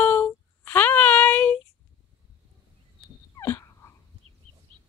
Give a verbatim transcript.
Hi.